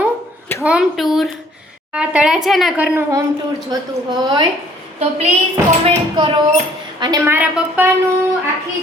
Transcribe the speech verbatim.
home tour આ તળાજાના ઘરનું home tour જોતું હોય તો પ્લીઝ કોમેન્ટ કરો અને મારા પપ્પાનું આખી